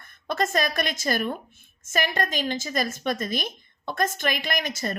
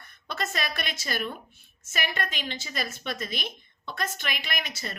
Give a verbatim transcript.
ఒక సర్కిల్ ఇచ్చారు, సెంటర్ దీని నుంచి తెలిసిపోతుంది. ఒక స్ట్రైట్ లైన్ ఇచ్చారు.